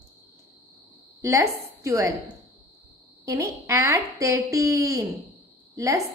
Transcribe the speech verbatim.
less twelve. Ini add thirteen less